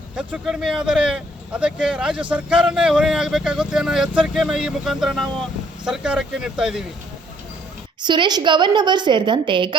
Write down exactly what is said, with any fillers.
ಹೆಚ್ಚು ಕಡಿಮೆ ಆದರೆ ಅದಕ್ಕೆ ರಾಜ್ಯ ಸರ್ಕಾರನೇ ಹೊಣೆಯಾಗಬೇಕಾಗುತ್ತೆ ಅನ್ನೋ ಎಚ್ಚರಿಕೆಯನ್ನು ಈ ಮುಖಾಂತರ ನಾವು ಸರ್ಕಾರಕ್ಕೆ ನೀಡ್ತಾ ಇದ್ದೀವಿ. ಸುರೇಶ್ ಗವನ್ನವರ್ ಸೇರಿದಂತೆ